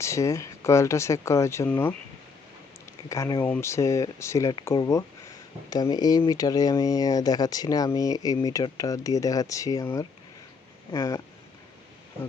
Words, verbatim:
হচ্ছে কয়েলটা চেক করার জন্য এখানে ওমসে সিলেক্ট করব। তো আমি এই মিটারে আমি দেখাচ্ছি না, আমি এই মিটারটা দিয়ে দেখাচ্ছি আমার